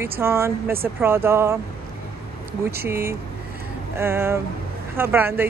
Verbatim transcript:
ویتان مثل پرادا، گوچی، برندهای